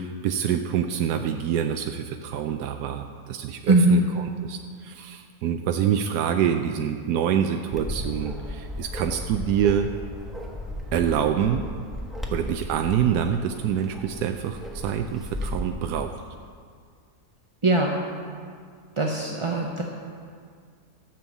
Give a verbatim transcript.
bis zu dem Punkt zu navigieren, dass so viel Vertrauen da war, dass du dich öffnen mhm. konntest. Und was ich mich frage in diesen neuen Situationen, ist, kannst du dir erlauben oder dich annehmen damit, dass du ein Mensch bist, der einfach Zeit und Vertrauen braucht? Ja, das, äh, das